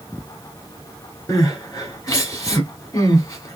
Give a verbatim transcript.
Mm. Mm.